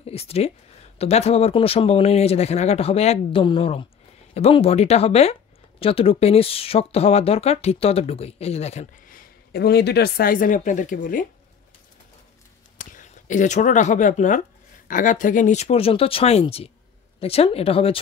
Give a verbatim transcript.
স্ত্রী। তো ব্যথা পাবার কোনো সম্ভাবনা নেই। যে দেখেন আগাটা হবে একদম নরম এবং বডিটা হবে যতটুকু পেনিস শক্ত হওয়া দরকার ঠিক ততটুকুই। এই যে দেখেন, এবং এই দুইটার সাইজ আমি আপনাদেরকে বলি। এই যে ছোটোটা হবে আপনার আগার থেকে নিচ পর্যন্ত ছয় ইঞ্চি, দেখছেন এটা হবে